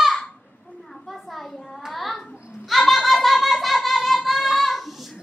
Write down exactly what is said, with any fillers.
Kenapa sayang?